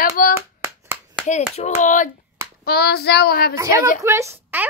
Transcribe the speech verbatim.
Ever hit it too hard. All else that will happen. I have a Chris. I have